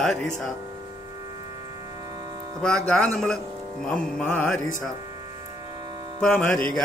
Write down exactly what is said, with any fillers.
രി സ. അപ്പൊ ആ ഗ നമ്മള് മമ്മ രി സ പ മ രി ഗ